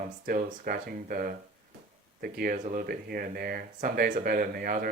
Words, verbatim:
I'm still scratching the the gears a little bit here and there. Some days are better than the other.